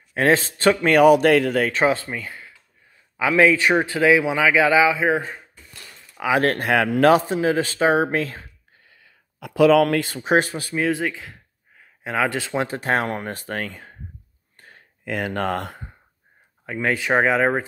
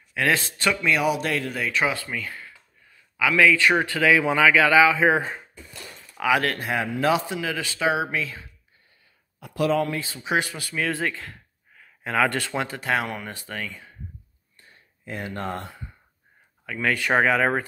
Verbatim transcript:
And this took me all day today, trust me. I made sure today when I got out here, I didn't have nothing to disturb me. I put on me some Christmas music, and I just went to town on this thing. And uh, I made sure I got everything.